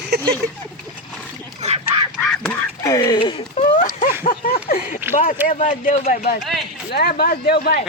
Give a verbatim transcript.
બસ એ બસ દેવભાઈ બસ લે બસ દેવભાઈ